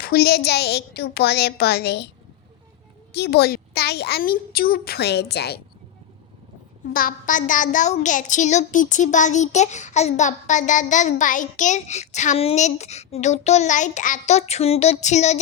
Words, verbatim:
ভুলে যায় একটু পরে পরে কি বল, তাই আমি চুপ হয়ে যাই। বাপ্পা দাদাও গেছিল পিসি বাড়িতে, আর বাপ্পা দাদার বাইকের সামনের দুটো লাইট এত সুন্দর ছিল যে